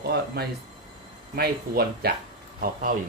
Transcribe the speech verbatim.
ก็ไม่ไม่ควรจะเอาเข้าอย่าง